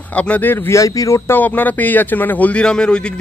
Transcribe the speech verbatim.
আপনাদের ভিআইপি রোডটাও আপনারা পেয়ে যাচ্ছেন, মানে হলদিরামের ওই দিক